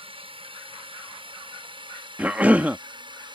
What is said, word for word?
(no speech)